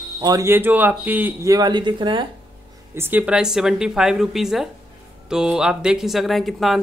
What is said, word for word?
और ये जो आपकी ये वाली दिख रहे हैं इसकी प्राइस सेवेंटी फाइव रुपीज़ है। तो आप देख ही सक रहे हैं कितना